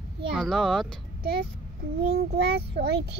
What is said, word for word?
Yeah. A lot? There's green grass right here.